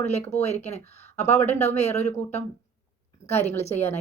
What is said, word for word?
റോഡിലേക്ക് പോയിരിക്കണേ. അപ്പോൾ അവിടെ ഉണ്ടാവും വേറൊരു കൂട്ടം കാര്യങ്ങൾ ചെയ്യാനായി.